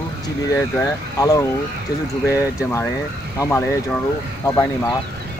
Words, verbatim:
ကြည့်ပေးတဲ့အတွက်အားလုံးကိုကျေးဇူးထူးပဲတင်ပါတယ်နောက်မှလည်းကျွန်တော်တို့နောက်ပိုင်းနေမှာ